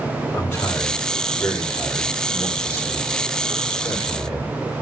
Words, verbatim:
I'm tired, very tired, emotionally, mentally.